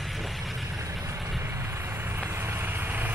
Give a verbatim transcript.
(no speech)